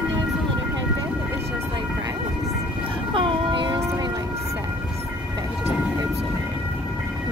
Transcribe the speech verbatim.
There's a little character that is just like Bryce. Oh. He was doing like sex, but he just like